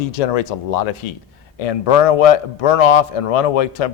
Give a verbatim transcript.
He generates a lot of heat, and burn away, burn off and run away temperature